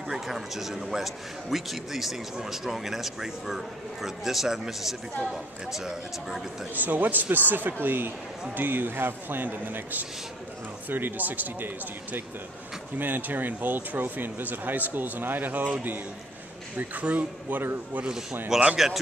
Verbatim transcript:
Great conferences in the West. We keep these things going strong, and that's great for, for this side of Mississippi football. It's a, it's a very good thing. So what specifically do you have planned in the next you know, thirty to sixty days? Do you take the Humanitarian Bowl Trophy and visit high schools in Idaho? Do you recruit? What are, what are the plans? Well, I've got two